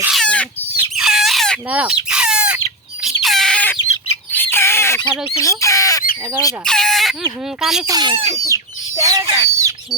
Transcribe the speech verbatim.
দাঁড়াও, কোথায় রয়েছিল? এগারোটা। হুম হুম কানের সামনে